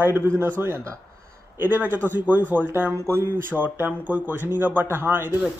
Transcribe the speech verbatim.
Side business हो जाता। ये कोई फुल टाइम कोई शॉर्ट टाइम कोई कुछ नहीं गा, बट हाँ ये